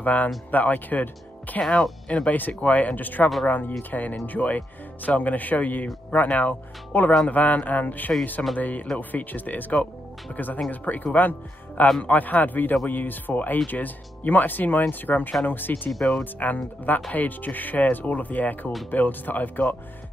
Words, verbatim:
van that I could kit out in a basic way and just travel around the U K and enjoy. So I'm going to show you right now all around the van and show you some of the little features that it's got, because I think it's a pretty cool van. Um, I've had V Ws for ages. You might have seen my Instagram channel, C T Builds, and that page just shares all of the air-cooled builds that I've got.